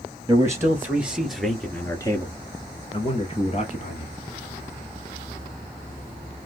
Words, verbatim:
There were still three seats vacant at our table. I wondered who would occupy them.